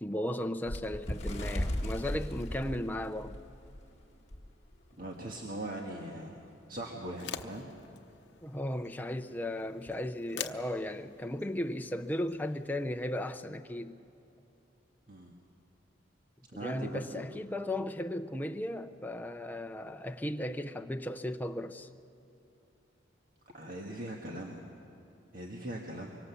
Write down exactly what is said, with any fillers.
مبوظة المسلسل لحد ما يعني، ومع ذلك مكمل معاه برضه. أنا بتحس إن هو يعني صاحبه يعني فاهم. اه مش عايز مش عايز اه يعني كان ممكن يجيب يستبدله بحد تاني هيبقى احسن اكيد. عادي يعني بس بقى. اكيد بقى طالما بتحب الكوميديا فاكيد اكيد حبيت شخصية هجرس. هي دي فيها كلام، هي دي فيها كلام.